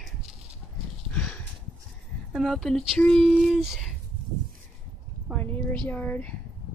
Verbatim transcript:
I'm up in the trees, my neighbor's yard.